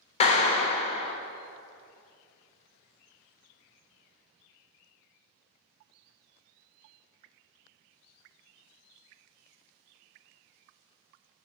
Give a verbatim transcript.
(no speech)